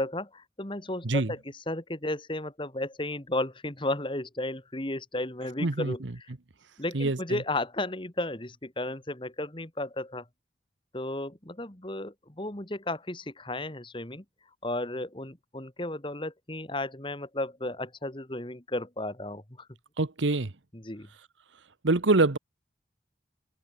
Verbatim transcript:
था, तो मैं सोचता था जी। कि सर के जैसे मतलब वैसे ही डॉल्फिन वाला स्टाइल, फ्री स्टाइल मैं भी करूँ। लेकिन यस, मुझे यस। आता नहीं था जिसके कारण से मैं कर नहीं पाता था। तो मतलब वो मुझे काफ़ी सिखाए हैं स्विमिंग और उन उनके बदौलत ही आज मैं मतलब अच्छा से स्विमिंग कर पा रहा हूँ। ओके। जी। बिल्कुल,